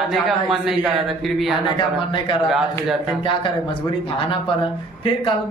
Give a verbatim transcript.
आने का मन नहीं कर रहा था, फिर भी आने का मन नहीं कर रहा था, क्या करे, मजबूरी था, आना पड़ा। फिर कल